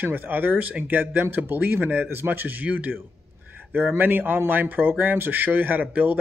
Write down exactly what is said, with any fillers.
with others and get them to believe in it as much as you do. There are many online programs that show you how to build